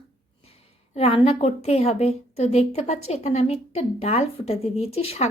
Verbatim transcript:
রান্না করতেই হবে। তো দেখতে পাচ্ছ এখানে আমি একটা ডাল ফুটাতে দিয়েছি, শাক